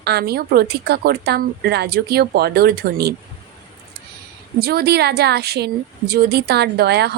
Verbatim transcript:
আমিও প্রতীক্ষা করতাম রাজকীয় পদর ধ্বনির। যদি রাজা আসেন, যদি তাঁর দয়া